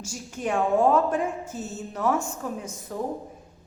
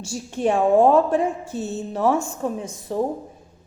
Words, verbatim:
de que a obra que em nós começou